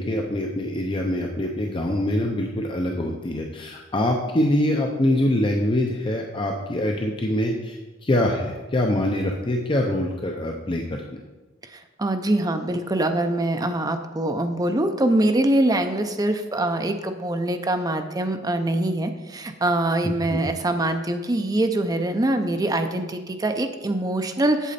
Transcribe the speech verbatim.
ये अपने अपने एरिया में अपने अपने गांव में ना बिल्कुल अलग होती है। आपके लिए अपनी जो लैंग्वेज है आपकी आइडेंटिटी में क्या है, क्या मायने रखती है, क्या रोल कर प्ले करती है? अ, जी हाँ, बिल्कुल अगर मैं अ, आपको अ, बोलूँ तो मेरे लिए लैंग्वेज सिर्फ़ अ, एक बोलने का माध्यम अ, नहीं है। अ, ये मैं जी। ऐसा मानती हूँ कि ये जो है ना मेरी आइडेंटिटी का एक इमोशनल